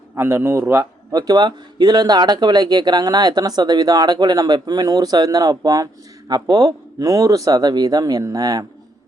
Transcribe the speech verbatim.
அந்த நூறுரூவா. ஓகேவா? இதில் வந்து அடக்க விலை கேட்குறாங்கன்னா எத்தனை சதவீதம்? அடக்க விலை நம்ம எப்பவுமே நூறு சதவீதம் தானே வைப்போம். அப்போது நூறு சதவீதம் என்ன?